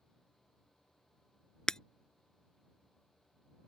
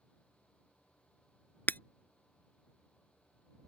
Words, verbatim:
(no speech)